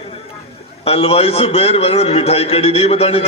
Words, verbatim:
अलवाई से बेर वगैरह मिठाई कड़ी नहीं बतानी।